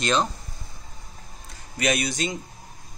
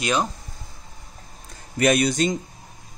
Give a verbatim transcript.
Here we are using